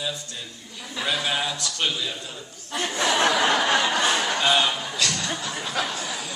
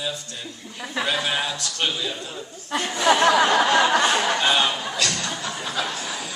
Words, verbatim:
left and red maps, clearly I've done it. Um,